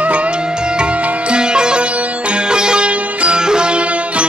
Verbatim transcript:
(no speech)